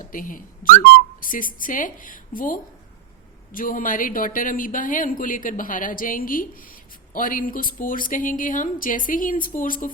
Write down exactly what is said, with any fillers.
जाते हैं। जो सिस्ट्स है वो जो हमारे डॉटर अमीबा हैं उनको लेकर बाहर आ जाएंगी और इनको स्पोर्स कहेंगे हम। जैसे ही इन स्पोर्स को